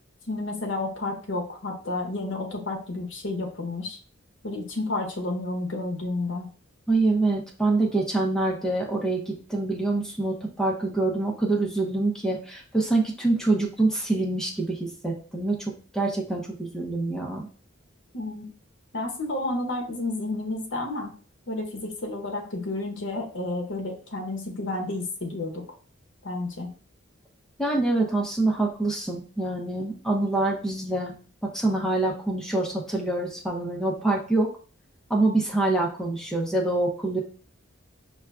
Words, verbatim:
Şimdi mesela o park yok. Hatta yeni otopark gibi bir şey yapılmış. Böyle içim parçalanıyor onu gördüğümde. Ay evet, ben de geçenlerde oraya gittim, biliyor musun? Otoparkı gördüm, o kadar üzüldüm ki böyle sanki tüm çocukluğum silinmiş gibi hissettim ve çok, gerçekten çok üzüldüm ya. Hmm. Ya aslında o anılar bizim zihnimizde ama böyle fiziksel olarak da görünce e, böyle kendimizi güvende hissediyorduk bence. Yani evet, aslında haklısın. Yani anılar bizle. Baksana, hala konuşuyoruz, hatırlıyoruz falan. Hani o park yok ama biz hala konuşuyoruz, ya da o okul